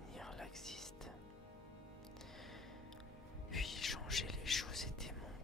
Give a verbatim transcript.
l'avenir laxiste. Puis changer les choses était mon